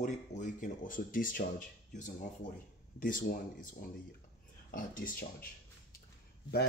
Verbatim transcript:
forty, or you can also discharge using one forty. This one is only uh, discharge. Back